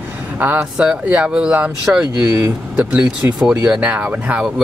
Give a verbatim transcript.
Uh, so yeah, I will um, show you the Bluetooth audio now and how it works.